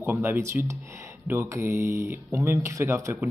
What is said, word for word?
comme d'habitude. Donc, ou même qui fait qu'à faire